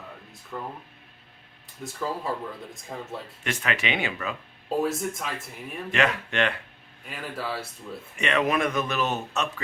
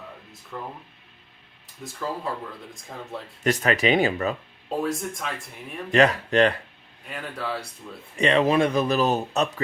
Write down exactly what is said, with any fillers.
uh, these chrome, this chrome hardware that it's kind of like... It's titanium, bro. Oh, is it titanium? Dude? Yeah, yeah. Anodized with... Yeah, one of the little upgrades.